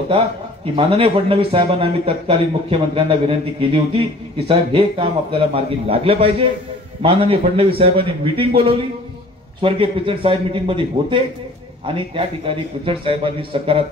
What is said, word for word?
होता की माननीय फडणवीस साहेबांना आम्ही तत्कालीन मुख्यमंत्र्यांना विनंती केली होती की साहेब हे काम आपल्याला मार्गी लागले पाहिजे। माननीय फडणवीस साहेबांनी मीटिंग बोलवली, स्वर्गीय पिचड साहेब मीटिंग मध्ये होते आणि त्या ठिकाणी पिचड साहेबांनी सकारात्मक